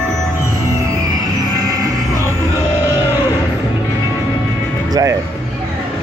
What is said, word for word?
Cos'è?